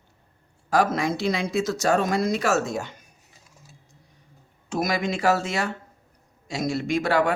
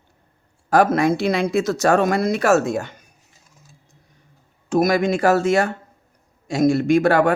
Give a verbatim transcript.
अब ninety ninety तो चारों मैंने निकाल दिया, टू में भी निकाल दिया, एंगल बी बराबर